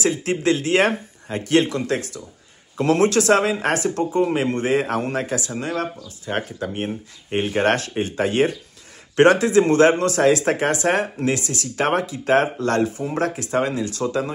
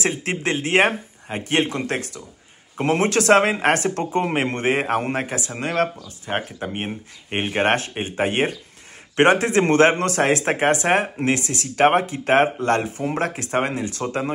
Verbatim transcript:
El tip del día, aquí el contexto. Como muchos saben, hace poco me mudé a una casa nueva, o sea que también el garage, el taller. Pero antes de mudarnos a esta casa, necesitaba quitar la alfombra que estaba en el sótano